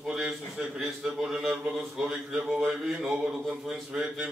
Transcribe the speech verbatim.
Господи Иисусе Христе, Боже наш, благослови хлебова и вино, Духом Твоим святым,